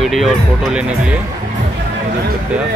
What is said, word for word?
Video और photo लेने के लिए देख सकते हैं आप।